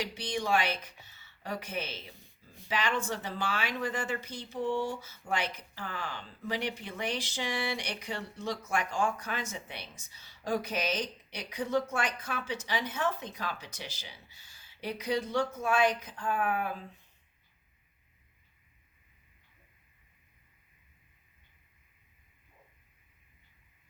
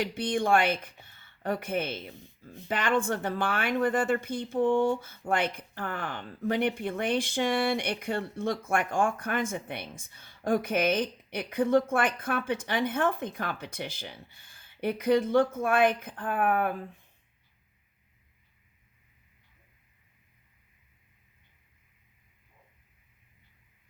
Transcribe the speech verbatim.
It'd be like, okay, battles of the mind with other people, like um, manipulation. It could look like all kinds of things. Okay, it could look like compet- unhealthy competition. It could look like um,